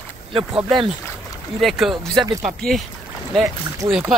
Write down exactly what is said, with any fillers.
Le problème, il est que vous avez papier, mais vous pouvez pas